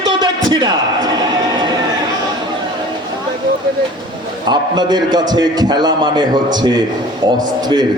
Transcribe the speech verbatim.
তো দেখছি না। আপনাদের কাছে খেলা মানে হচ্ছে অস্ত্রের